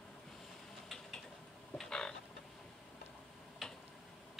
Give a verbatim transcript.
(no speech)